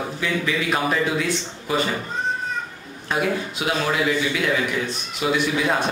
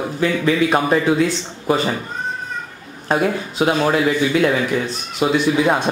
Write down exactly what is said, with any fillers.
when, when we compare to this question. Okay, so the modal weight will be eleven kilograms. So this will be the answer.